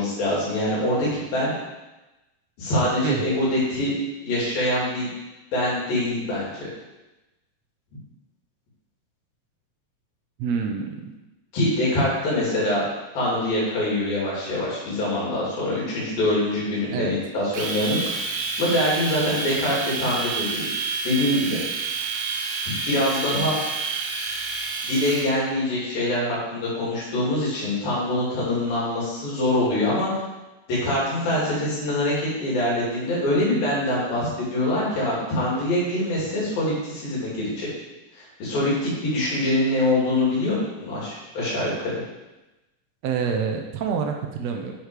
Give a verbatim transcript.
lazım. Yani oradaki ben sadece egodeti yaşayan bir ben değil bence. Hmm. Ki Descartes'te mesela Tanrı'ya kayıyor yavaş yavaş bir zamandan sonra. Üçüncü, dördüncü günün evet. meditasyonlarının. Ama derdim zaten Descartes ve Tanrı'da değil. Dediğim gibi biraz daha dile gelmeyecek şeyler hakkında konuştuğumuz için tablonun tanımlanması zor oluyor ama Descartes'in felsefesinden hareketle ilerlediğinde öyle bir benden bahsediyorlar ki Tanrı'ya girmese soliptisizme girecek. Ve soliptik bir düşüncenin ne olduğunu biliyor musun aşağı yukarı? Ee, tam olarak hatırlamıyorum.